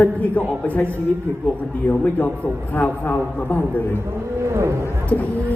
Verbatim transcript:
พี่ก็ออกไปใช้ชีวิตเพียงตัวคนเดียวไม่ยอมส่งข่าวข่าวมาบ้านเลย